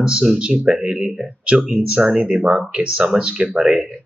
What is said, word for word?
सुलझी पहेली है जो इंसानी दिमाग के समझ के परे है।